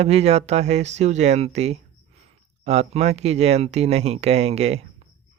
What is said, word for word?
भी जाता है शिव जयंती, आत्मा की जयंती नहीं कहेंगे।